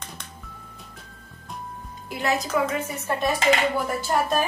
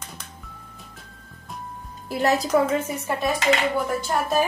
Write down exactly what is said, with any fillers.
इलायची पाउडर से इसका टेस्ट है जो बहुत अच्छा आता है।